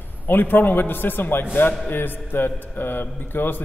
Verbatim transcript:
Only problem with the system like that is that uh, because the